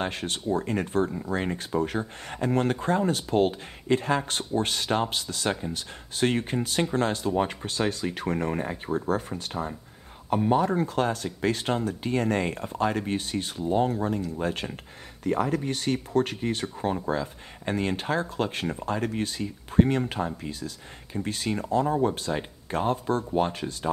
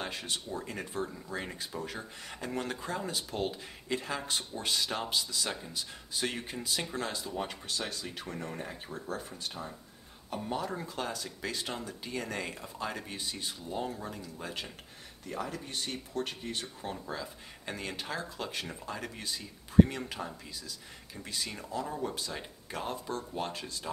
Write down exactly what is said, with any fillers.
lashes or inadvertent rain exposure, and when the crown is pulled, it hacks or stops the seconds, so you can synchronize the watch precisely to a known accurate reference time. A modern classic based on the D N A of I W C's long-running legend, the I W C Portugueser chronograph and the entire collection of I W C premium timepieces can be seen on our website, govberg watches dot com.